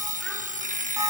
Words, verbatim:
(no speech)